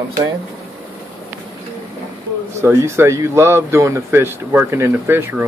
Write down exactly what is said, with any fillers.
I'm saying? So you say you love doing the fish, working in the fish room.